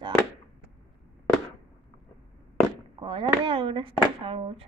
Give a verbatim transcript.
Está. Koľa viac, bude stáť, ale